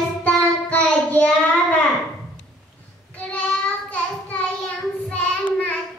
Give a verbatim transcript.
Está callada. Creo que estoy enferma.